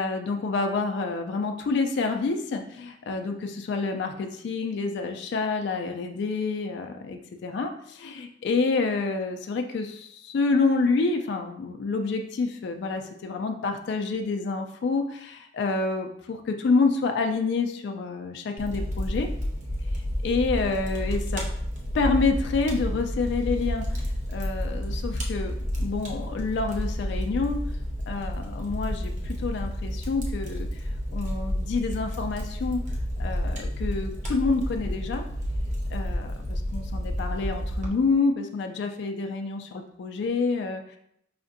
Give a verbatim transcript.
Euh, donc on va avoir euh, vraiment tous les services, euh, donc que ce soit le marketing, les achats, la R et D, euh, et cetera. Et euh, c'est vrai que selon lui, enfin l'objectif, euh, voilà, c'était vraiment de partager des infos euh, pour que tout le monde soit aligné sur euh, chacun des projets. Et, euh, et ça permettrait de resserrer les liens. Euh, sauf que, bon, lors de ces réunions, euh, moi j'ai plutôt l'impression qu'on dit des informations euh, que tout le monde connaît déjà, euh, parce qu'on s'en est parlé entre nous, parce qu'on a déjà fait des réunions sur le projet. Euh,